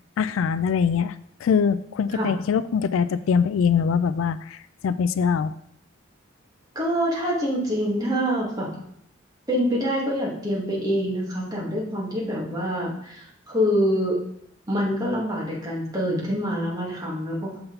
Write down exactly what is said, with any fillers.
อาหารอะไรอย่างเงี้ยคือคุณกระแตคิดค่ะ ว่าคุณกระแตจะเตรียมไปเองหรือว่าแบบว่าจะไปซื้อเอาก็ถ้าจริงๆถ้าแบบเป็นไปได้ก็อยากเตรียมไปเองนะคะแต่ด้วยความที่แบบว่าคือมันก็ลำบากในการตื่นขึ้นมาแล้วมาทำแล้วก็